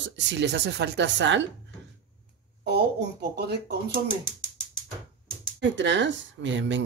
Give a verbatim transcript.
si les hace falta sal o un poco de consomé. Mientras, miren, venga.